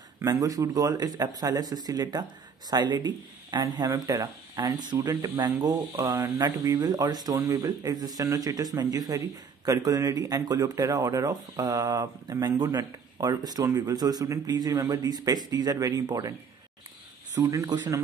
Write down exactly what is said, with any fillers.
Mango shoot gall is Apsalis cistillata, Silady and Hemiptera. And student, mango uh, nut weevil or stone weevil is Stenochaetus mangiferi, Curculinary and Coleoptera order of uh, mango nut or stone weevil. So student, please remember these pests. These are very important. Student, question number